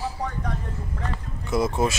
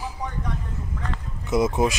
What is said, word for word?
Colocou o